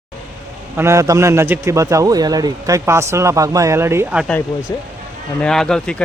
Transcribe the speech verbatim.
અને તમને નજીકથી બતાવું એલઈડી કંઈક પાછળના ભાગમાં એલઈડી આ ટાઈપ હોય છે અને આગળથી